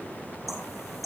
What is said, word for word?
(no speech)